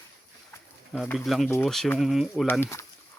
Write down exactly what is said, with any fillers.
uh, biglang buhos yung ulan.